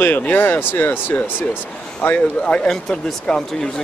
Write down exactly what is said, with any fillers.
Yes, yes, yes, yes. I, I entered this country using